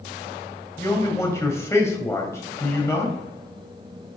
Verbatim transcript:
You only want your face wiped, do you not?